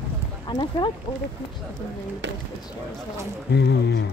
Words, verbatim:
And I feel like all the pictures have been really good this year as well. Mm.